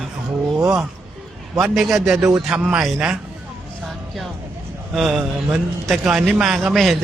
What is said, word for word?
โอ้โหวัดนี้ก็จะดูทำใหม่นะศาลเจ้าเออเหมือนแต่ก่อนนี้มาก็ไม่เห็น